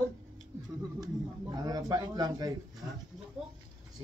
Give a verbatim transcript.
Nakakapait lang kayo. Ha?